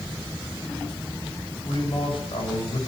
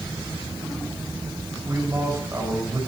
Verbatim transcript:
We lost our good